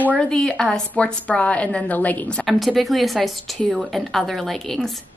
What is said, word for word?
For the uh, sports bra and then the leggings, I'm typically a size two in other leggings.